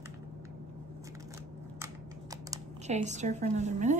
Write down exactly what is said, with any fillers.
Okay, stir for another minute.